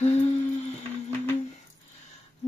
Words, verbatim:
(no speech)